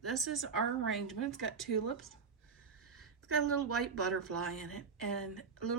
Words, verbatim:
this is our arrangement. It's got tulips. It's got a little white butterfly in it and a little